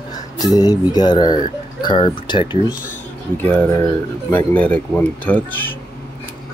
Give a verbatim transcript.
Today we got our card protectors, we got our magnetic one touch,